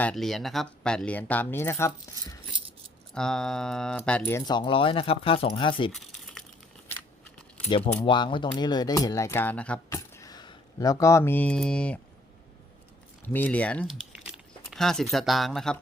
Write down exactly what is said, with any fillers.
แปดเหรียญนะครับแปดเหรียญตามนี้นะครับอ่าแปดเหรียญสองร้อยนะครับค่าส่งห้าสิบเดี๋ยวผมวางไว้ตรงนี้เลยได้เห็นรายการนะครับแล้วก็มีมีเหรียญห้าสิบสตางค์นะครับ